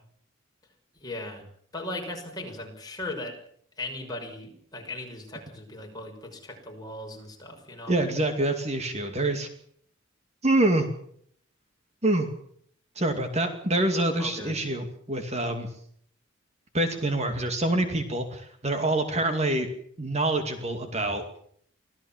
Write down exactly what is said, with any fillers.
Yeah, but, like, that's the thing is I'm sure that anybody like, any of these detectives would be like, "Well, let's check the walls and stuff," you know? Yeah, exactly, that's the issue. There's sorry about that. There's a there's All this good. issue with um basically nowhere because there's so many people that are all apparently knowledgeable about